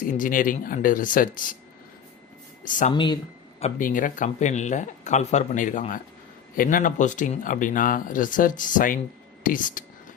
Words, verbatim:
Engineering and research Sameer அப்படிங்கிற கம்பெனியில் call for பண்ணியிருக்காங்க. என்னென்ன போஸ்டிங் அப்படின்னா ரிசர்ச் சயின்டிஸ்ட்